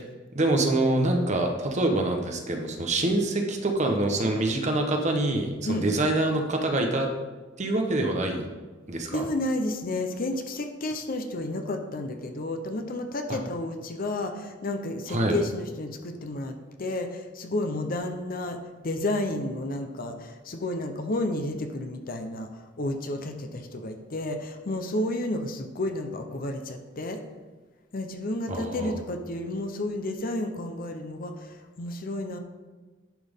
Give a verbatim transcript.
でもそのなんか例えばなんですけど、その親戚とかのその身近な方にそのデうん。ザイナーの方がいたっていうわけではないんですか？ではないですね。建築設計士の人はいなかったんだけど、たまたま建てたおあ、家がなんか設計士はい。の人に作ってもらって、すごいモダンなデザインのなんか、すごいなんか本に出てくるみたいなお家を建てた人がいて、もうそういうのがすっごいなんか憧れちゃって、自分があ建てるとかっあ。ていうよりもそういうデザインを考えるのが面白いな